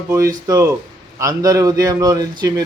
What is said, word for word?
పూజిస్తూ అందరి ఉదయంలో నిలిచి మీరు